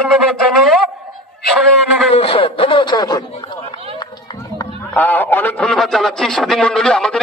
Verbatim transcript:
ধন্যবাদ জানিয়ে সবাই ধন্যবাদ। অনেক ধন্যবাদ জানাচ্ছি সুধী মন্ডলী। আমাদের